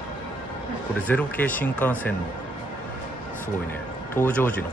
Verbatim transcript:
これゼロ系新幹線のすごいね、登場時の